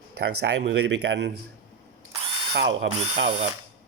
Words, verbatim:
ทางซ้ายมือก็จะเป็นการเข้าครับหมุนเข้าครับ